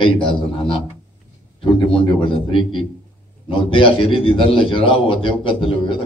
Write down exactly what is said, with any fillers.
Doesn't anak, Chundi Mundi Valladriki, no, they are here, the Dalla Jarao, or the Okatal.